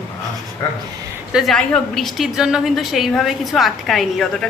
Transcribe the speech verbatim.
তো যাই হোক, বৃষ্টির জন্য কিন্তু সেইভাবে কিছু আটকায়নি, যতটা